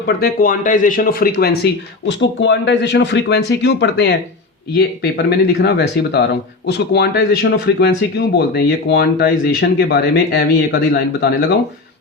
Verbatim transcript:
पढ़ते हैं quantization of frequency. उसको क्वांटाइजेशन ऑफ फ्रीक्वेंसी क्यों पढ़ते हैं, ये पेपर में नहीं लिखना, वैसे ही बता रहा हूं। उसको क्वांटाइजेशन ऑफ फ्रीक्वेंसी क्यों बोलते हैं, ये क्वांटाइजेशन के बारे में एवं एक आधी लाइन बताने लगा हूं।